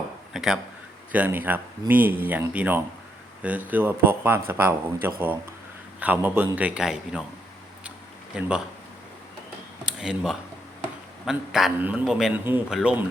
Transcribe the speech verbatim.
นะครับเครื่องนี้ครับมีอย่างพี่น้องเออคือว่าพอความสภาพของเจ้าของเขามาเบิ่งไกลๆพี่น้องเห็นบ่เห็นบ่มันตันมันบ่แม่นหูพัดลม